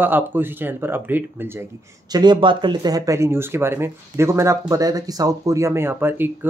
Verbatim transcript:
आपको इसी चैनल पर अपडेट मिल जाएगी। चलिए अब बात कर लेते हैं पहली न्यूज़ के बारे में। देखो मैंने आपको बताया था कि साउथ कोरिया में यहाँ पर एक